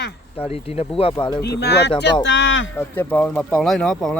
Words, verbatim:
ဒါဒီဒီနှစ်ဘူးကပါလဲတစ်ဘူးကတန်ပေါက်ချက်ပေါင်းမှာပေါင်လိုက်နော်ပေါင်လိုက်